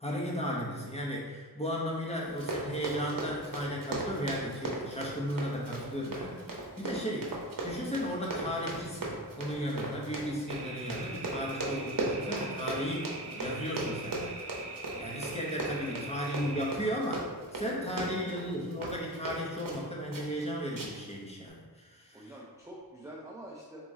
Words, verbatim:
hareket halindesin. Yani bu anlamıyla o heyecandan kaynaklanıyor veya şey, şaşkınlığına da katılıyorsun. Bir de şey, düşünsene orada tarihçisin. Onun yanında bir İskender'in yanında tarihçi olduğunu, tarihi yapıyorsun sen. Yani İskender tabii tarihini yapıyor ama sen tarihi yazıyorsun. Oradaki tarihçi olmak da bence heyecan verici bir şeymiş yani. Hocam çok güzel ama işte